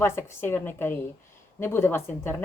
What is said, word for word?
у вас як в Северній Кореї. Не буде у вас інтернету.